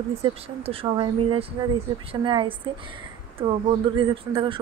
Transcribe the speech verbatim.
Reception, তো সবাই মিলে সেটা রিসেপশনে আইসে। তো বন্ধুর রিসেপশন থেকে